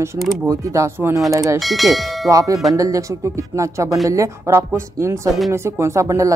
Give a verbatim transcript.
भी बहुत ही धांसू होने वाला है गाइस, ठीक है। तो आप ये बंडल देख सकते हो कितना अच्छा बंडल है और आपको इन सभी में से कौन सा बंडल